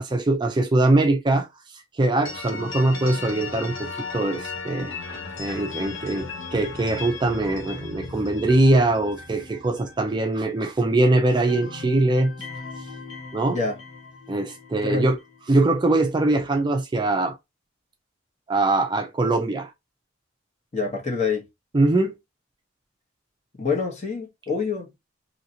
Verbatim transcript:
hacia, hacia Sudamérica, que ah, pues a lo mejor me puedes orientar un poquito este, en, en, en qué, qué ruta me, me convendría o qué, qué cosas también me, me conviene ver ahí en Chile, ¿no? Ya. Este, yo, yo creo que voy a estar viajando hacia a, a Colombia. Ya, a partir de ahí. Uh-huh. Bueno, sí, obvio.